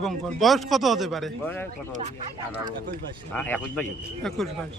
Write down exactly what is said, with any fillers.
বয়স কত হতে পারে? একুশ বাইশ।